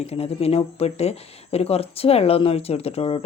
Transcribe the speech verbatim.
പിന്നെ ഉപ്പിട്ട് ഒരു കുറച്ച് വെള്ളമൊന്നും ഒഴിച്ച് കൊടുത്തിട്ടുള്ളൂ.